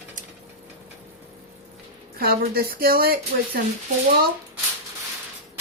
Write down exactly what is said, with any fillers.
Cover the skillet with some foil.